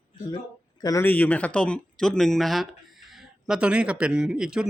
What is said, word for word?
แคลอรี่อยู่แม้ข้าวต้มจุดหนึ่งนะฮะแล้วตัวนี้ก็เป็นอีกจุด